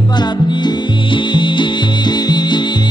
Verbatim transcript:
para ti.